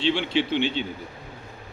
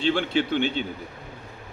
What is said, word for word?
जीवन केतु नहीं जीने देते।